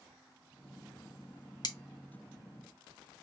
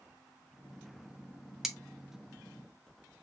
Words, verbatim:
(no speech)